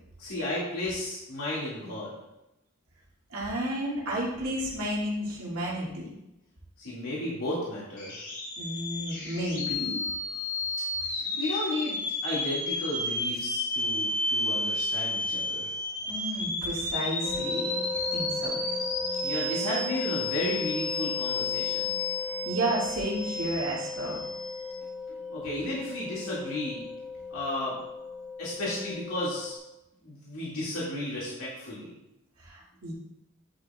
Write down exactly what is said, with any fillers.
See, I place mine in God. And I place mine in humanity. See, maybe both matter. Mm, maybe. We don't need identical beliefs to to understand each other. Mm, precisely. Think so. Yeah, this has been a very meaningful conversation. Yeah, same here as well. Okay, even if we disagree, uh, especially because we disagree respectfully.